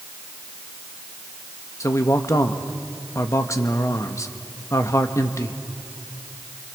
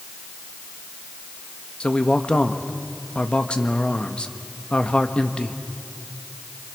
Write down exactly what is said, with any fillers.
So we walked on, our box in our arms, our heart empty.